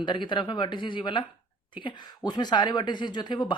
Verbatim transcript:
अंदर की तरफ है वर्टिसेस ये वाला, ठीक है। उसमें सारे वर्टिसेस जो थे वो